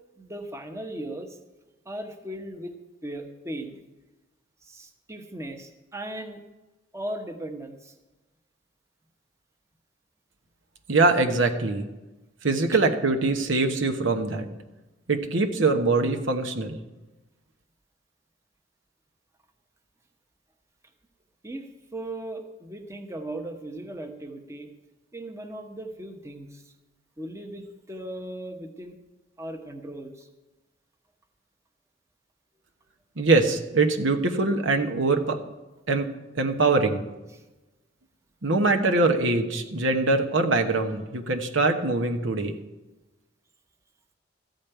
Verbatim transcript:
The final years are filled with pa- pain, stiffness, and or dependence. Yeah, exactly. Physical activity saves you from that. It keeps your body functional. If uh, we think about a physical activity in one of the few things fully with uh, within our controls, Yes, it's beautiful and over em- empowering. No matter your age, gender, or background, you can start moving today.